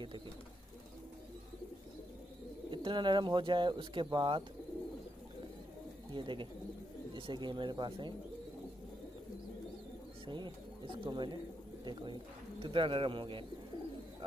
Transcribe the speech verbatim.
ये देखिए इतना नरम हो जाए उसके बाद ये देखिए जैसे कि मेरे पास है सही है, इसको मैंने देखो ये कितना नरम हो गया।